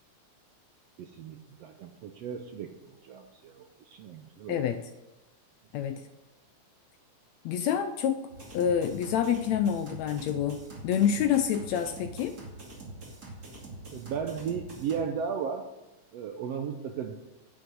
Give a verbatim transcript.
Kesinlikle. Zaten poğaçaya sürekli bulacağımız yer olduğu için en güzel o olur. Evet, evet. Güzel, çok e, güzel bir plan oldu bence bu. Dönüşü nasıl yapacağız peki? Ben bir, bir yer daha var. Ee, Ona mutlaka